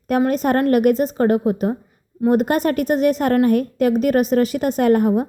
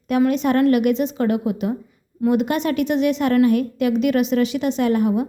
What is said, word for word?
त्यामुळे सारण लगेचच कडक होतं. मोदकासाठीचं जे सारण आहे ते अगदी रसरशीत असायला हवं.